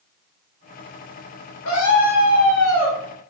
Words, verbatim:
(no speech)